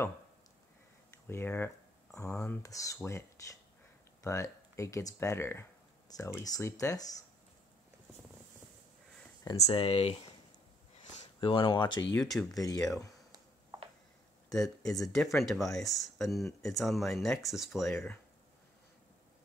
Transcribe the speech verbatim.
So, we're on the switch, but it gets better. So we sleep this, and say we want to watch a YouTube video that is a different device, and it's on my Nexus player,